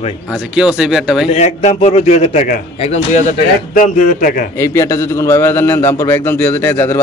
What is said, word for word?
ভাই আচ্ছা কি আছে এই পেয়ারটা ভাই একদম পড়বে দুই হাজার টাকা একদম দুই হাজার টাকা একদম দুই হাজার টাকা এই পেয়ারটা যদি কোন ভাই বাজার নেন দাম পড়বে একদম দুই হাজার টাকা যাদের